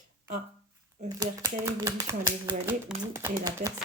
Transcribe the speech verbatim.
à vers quelle évolution allez-vous aller, vous et la personne.